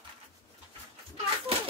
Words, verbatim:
Pass it.